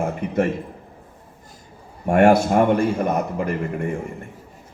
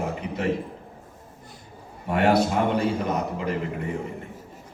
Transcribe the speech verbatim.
ਕੀਤਾ ਹੀ ਮਾਇਆ ਸਾਂਭ ਲਈ ਹਾਲਾਤ ਬੜੇ ਵਿਗੜੇ ਹੋਏ ਨੇ।